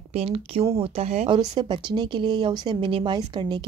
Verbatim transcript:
pen क्यों होता है और उससे बचने के लिए या उसे मिनिमाइज करने के